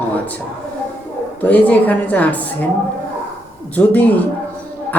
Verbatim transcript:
আচ্ছা, তো এই যে এখানে যে আসছেন, যদি